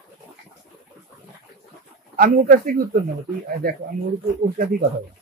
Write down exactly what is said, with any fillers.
আমি ওর কাছ থেকে উত্তর নেবো, তুই দেখো আমি ওর ওর সাথেই কথা বলবো।